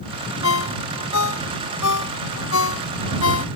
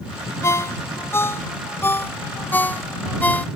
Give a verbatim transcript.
(no speech)